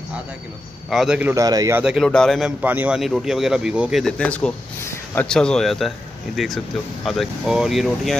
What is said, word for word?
आधा किलो आधा किलो डारा है। आधा किलो डारे में पानी वानी रोटियां वगैरह भिगो के देते हैं इसको, अच्छा सा हो जाता है। ये देख सकते हो आधा। और ये रोटियां